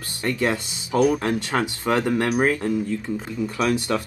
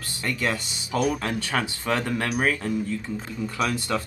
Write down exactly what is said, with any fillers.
I guess, hold and transfer the memory, and you can you can clone stuff